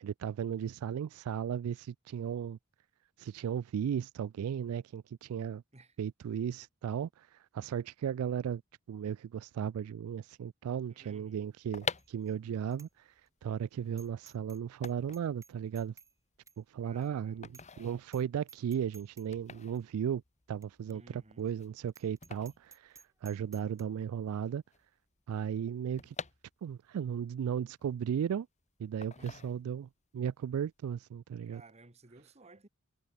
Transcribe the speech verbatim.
Ele tava indo de sala em sala ver se tinham, se tinham visto alguém, né? Quem que tinha feito isso e tal. A sorte que a galera, tipo, meio que gostava de mim, assim, e tal. Não tinha Uhum. ninguém que, que me odiava. Então, a hora que veio na sala, não falaram nada, tá ligado? Tipo, falaram, ah, Ah, n- não foi daqui, a gente nem não viu, tava fazendo outra uhum. coisa, não sei o que e tal. Ajudaram a dar uma enrolada. Aí meio que, tipo, é, não, não descobriram, e daí o pessoal deu, me acobertou, assim, tá ligado? Caramba, você deu sorte, hein?